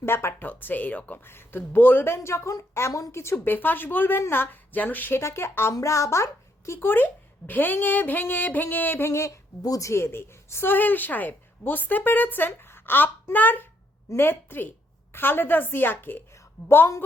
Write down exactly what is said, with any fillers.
ব্যাপারটা হচ্ছে এইরকম। তো বলবেন যখন এমন কিছু বেফাস বলবেন না যেন সেটাকে আমরা আবার কি করি, ভেঙে ভেঙে ভেঙে ভেঙে বুঝিয়ে দিই। সোহেল সাহেব বুঝতে পেরেছেন আপনার নেত্রী খালেদা জিয়াকে বঙ্গ